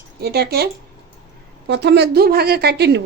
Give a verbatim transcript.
এটাকে প্রথমে দু ভাগে কেটে নেব।